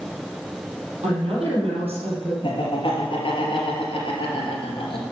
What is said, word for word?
Another mouse of the